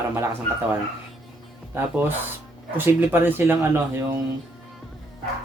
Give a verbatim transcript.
para malakas ang katawan. Tapos posible pa rin silang ano, yung